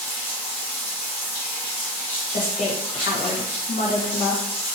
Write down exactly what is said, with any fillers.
Escape power. Mother